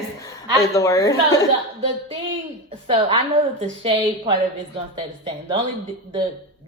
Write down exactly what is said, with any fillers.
I, is the word. So the, the thing, so I know that the shade part of it is going to stay the same. The only, the